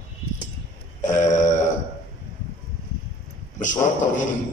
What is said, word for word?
آه مشوار طويل